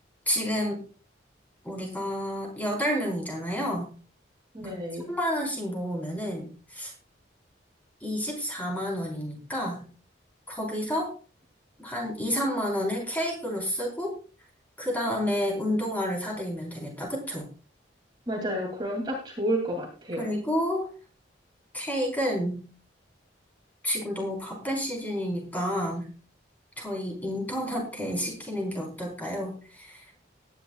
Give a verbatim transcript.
지금 우리가 여덟 명이잖아요. 그럼 네. 삼만 원씩 모으면은 이십사만 원이니까 거기서 한 이, 삼만 원을 케이크로 쓰고 그 다음에 운동화를 사드리면 되겠다. 그쵸? 맞아요. 그럼 딱 좋을 것 같아요. 그리고 케이크는 지금 너무 바쁜 시즌이니까 저희 인턴한테 시키는 게 어떨까요?